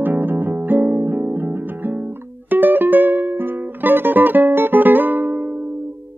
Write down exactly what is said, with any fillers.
(no speech)